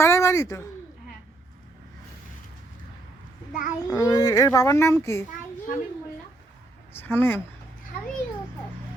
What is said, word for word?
পাড়ার বাড়ি তো? এর বাবার নাম কি? শামীম।